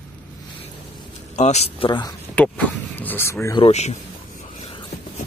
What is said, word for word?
Астра топ за свої гроші.